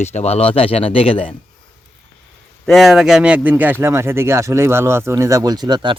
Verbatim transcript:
জিনিসটা ভালো আছে, আসে না দেখে দেন। তো এর আগে আমি একদিনকে আসলাম, আসে দেখি আসলেই ভালো আছে, উনি যা বলছিল তার